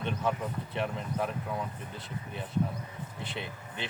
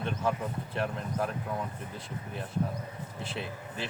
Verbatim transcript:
ভারপ্রাপ্ত চেয়ারম্যান তারেক রহমানকে দেশে ফিরে আসার এসে দেশ